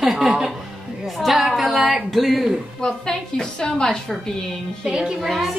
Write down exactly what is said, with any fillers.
Oh, stuck like glue. Well, thank you so much for being here. Thank you for having me.